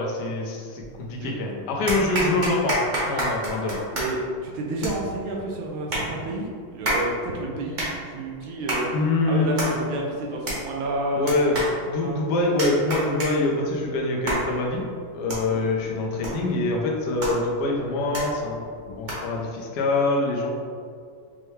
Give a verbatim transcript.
C'est c'est compliqué quand même. Après, moi, je, je me plains pas, franchement, loin de là. Et tu t'es déjà renseigné un peu sur euh, certains pays? Euh, Peut-être le pays où tu dis, euh, ah là, je veux bien visiter dans ce coin-là. Ouais, Dou- Dubaï, ouais, pour moi, Dubaï, euh, parce que je suis gagné gagné dans ma vie. Euh, je suis dans le trading et en fait, euh, Dubaï, pour moi, c'est un bon paradis fiscal, les gens